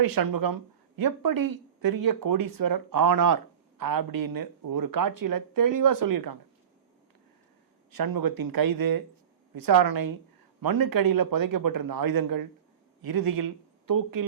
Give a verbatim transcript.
சண்முகம் எப்படி பெரிய கோடீஸ்வரர் ஆனார் அப்படின்னு ஒரு காட்சியில தெளிவா சொல்லியிருக்காங்க. சண்முகத்தின் கைது, விசாரணை, மண்ணுக்கடியில் புதைக்கப்பட்டிருந்த ஆயுதங்கள், இறுதியில் தூக்கில்